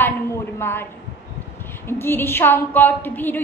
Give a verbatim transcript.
মোর মার গিরি সংকট ভীরু